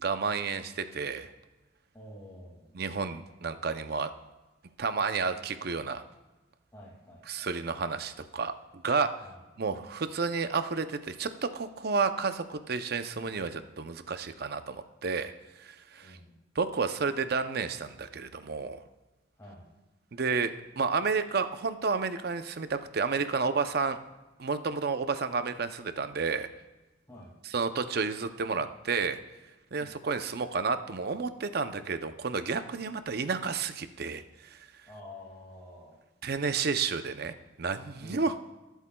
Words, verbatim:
が蔓延してて、日本なんかにもたまに聞くような薬の話とかがもう普通に溢れてて、ちょっとここは家族と一緒に住むにはちょっと難しいかなと思って、僕はそれで断念したんだけれども、でまあアメリカ、本当はアメリカに住みたくて、アメリカのおばさん、もともとおばさんがアメリカに住んでたんで、その土地を譲ってもらって、でそこに住もうかなとも思ってたんだけれども、今度逆にまた田舎すぎて、テネシー州でね、何にも